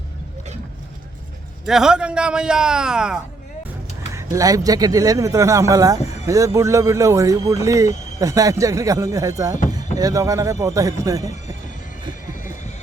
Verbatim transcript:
जय हो गंगा मैया. Life jacket दिले मित्रांनो आम्हाला, म्हणजे बुडलो बिडलो होळी बुडली तर लाईफ जॅकेट घालून घ्यायचा. या दोघांना काही पोहता येत नाही.